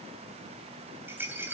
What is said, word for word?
(no speech)